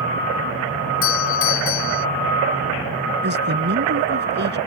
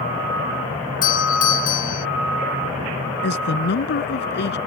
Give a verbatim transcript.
is the number of agents